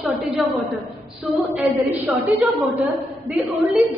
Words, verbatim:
shortage of water. So as there is shortage of water, they only